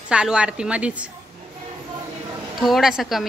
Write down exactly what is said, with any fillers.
चालू आरती मध्येच थोडासा कमी